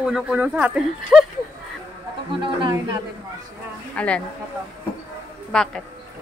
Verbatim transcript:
Puno-puno sa atin. Ito muna unahin natin, Marcia. Alin? Ito. Bakit?